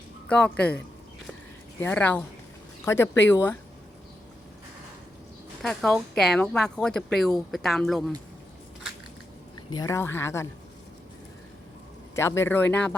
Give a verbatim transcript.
ก็เกิดเดี๋ยวเราเขาจะปลิวอะถ้าเขาแก่มากๆเขาก็จะปลิวไปตามลมเดี๋ยวเราหากันจะเอาไปโรยหน้า